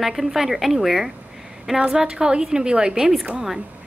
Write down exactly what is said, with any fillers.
I couldn't find her anywhere, and I was about to call Ethan and be like, Bambi's gone.